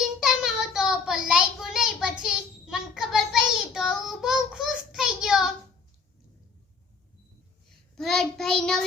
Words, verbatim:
ચિંતામાં હતો પણ લાગ્યું નહીં. પછી મને ખબર પડી તો હું બહુ ખુશ થઈ ગયો. ભરતભાઈ નવી